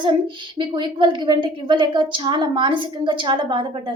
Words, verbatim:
మీకు equal give and take ఇవ్వలేక చాలా మానసికంగా చాలా బాధపడ్డారు.